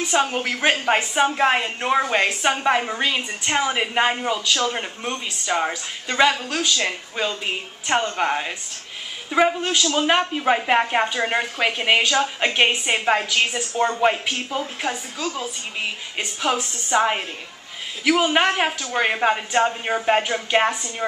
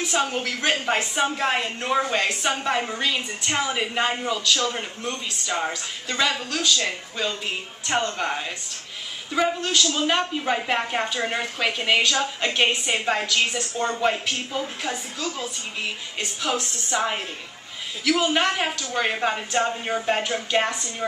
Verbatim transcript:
song will be written by some guy in Norway, sung by Marines and talented nine-year-old children of movie stars. The revolution will be televised. The revolution will not be right back after an earthquake in Asia, a gay saved by Jesus, or white people, because the Google T V is post-society. You will not have to worry about a dove in your bedroom, gas in your